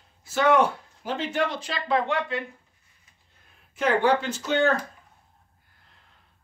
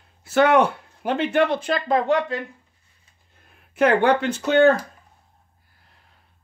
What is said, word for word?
So, let me double check my weapon. Okay, weapon's clear.